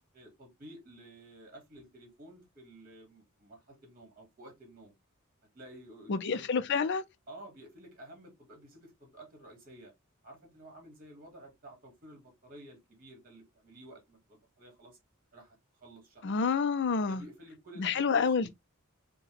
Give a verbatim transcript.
آآ تطبيق لقفل التليفون في ال م مرحلة النوم أو في وقت النوم، هتلاقي يقول لِك وبيقفله فعلًا؟ آه، بيقفل لِك أهم التطبيقات، بيسيب لِك التطبيقات الرئيسية، عارفة أنتِ اللي هو عامل زي الوضع بتاع توفير البطارية الكبير ده اللي بتعمليه وقت ما تبقى البطارية خلاص راحت تخلّص شحن، ده آه، بيقفل لِك كل ده الحاجات حلو أوي ال الرئيسية.